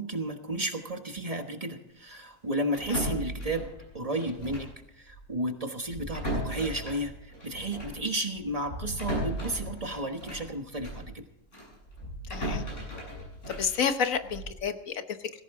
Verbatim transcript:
ممكن ما تكونيش فكرتِ فيها قبل كده، ولمّا تحسي إن الكتاب قريب منِّك والتفاصيل بتاعته واقعية شوية، بتحي بتعيشي مع القصة وتبُصي برضه حواليكِ بشكل مختلف بعد كده. تمام. طب إزاي أفرّق بين كتاب بيقدّم فكرة